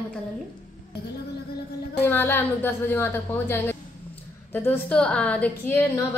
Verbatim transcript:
बता लल्लू लगा लगा लगा लगा लगा वाला हम लोग दस बजे वहाँ तक पहुँच जाएंगे। तो दोस्तों देखिए नौ